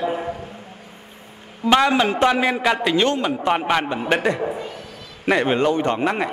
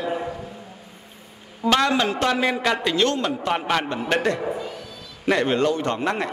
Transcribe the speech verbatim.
ba mình toàn miền cắt thì nhú mình toàn bàn mình đất đấy này về lôi thoảng nắng này